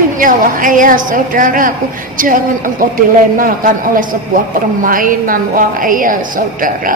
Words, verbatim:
Nyawa ayah saudaraku, jangan engkau dilenakan oleh sebuah permainan, wahai ayah saudara.